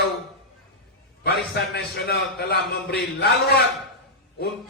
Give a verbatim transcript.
Barisan Nasional telah memberi laluan untuk